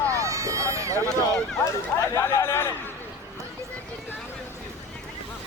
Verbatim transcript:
Dale, dale, dale, dale.